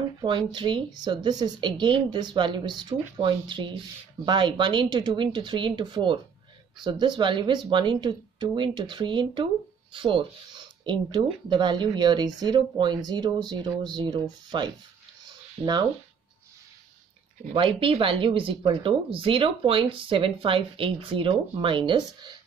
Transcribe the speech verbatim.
zero point three. So this is again, this value is two point three by one into two into three into four. So this value is one into two into three into four into the value here is zero point zero zero zero five. Now Y P value is equal to zero point seven five eight zero minus